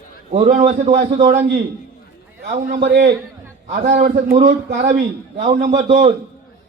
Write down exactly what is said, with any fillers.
कोरवण versus वायसू दोडांगी round number एक, आधार versus Murud कारावी round number दोन.